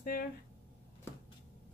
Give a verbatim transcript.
there.